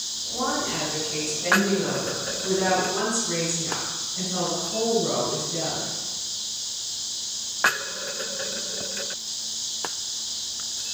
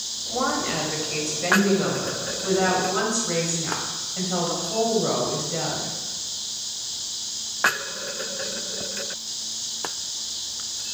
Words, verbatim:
One advocates bending over without once raising up until the whole row is done.